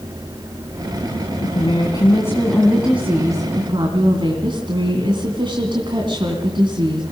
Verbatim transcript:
Mere commencement of the disease of globule vapus three is sufficient to cut short the disease